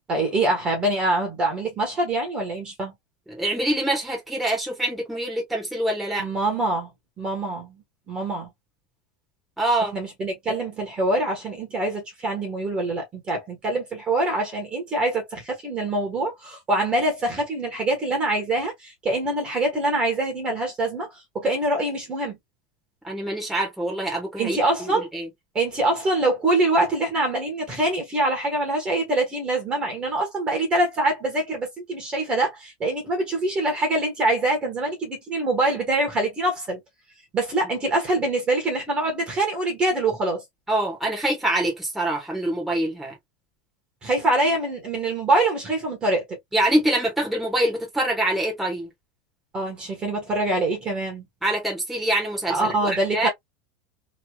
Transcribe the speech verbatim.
ايه احبني اقعد اعمل لك مشهد يعني ولا ايه؟ مش فاهمه. اعملي لي مشهد كده اشوف عندك ميول للتمثيل ولا لا. ماما ماما ماما، احنا اه. مش بنتكلم في الحوار عشان انت عايزه تشوفي عندي ميول ولا لا، انت بنتكلم في الحوار عشان انت عايزه تسخفي من الموضوع، وعماله تسخفي من الحاجات اللي انا عايزاها، كأن انا الحاجات اللي انا عايزاها دي ملهاش لازمه، وكأن رأيي مش مهم. انا مانيش عارفه والله ابوك انت هيحكي يقول اصلا ايه. انت اصلا لو كل الوقت اللي احنا عمالين نتخانق فيه على حاجه ملهاش اي ثلاثين لازمه، مع ان انا اصلا بقالي ثلاث ساعات بذاكر بس انت مش شايفه ده، لانك ما بتشوفيش الا الحاجه اللي انت عايزاها، كان زمانك اديتيني الموبايل بتاعي وخليتيني افصل. بس لا، انت الاسهل بالنسبه لك ان احنا نقعد نتخانق ونتجادل وخلاص. اه انا خايفه عليك الصراحه من الموبايل ها. خايفه عليا من من الموبايل ومش خايفه من طريقتك. يعني انت لما بتاخدي الموبايل بتتفرج على ايه طيب؟ اه، انت شايفاني بتفرج على ايه كمان؟ على تمثيل يعني مسلسلات اه، ده اللي وافلام؟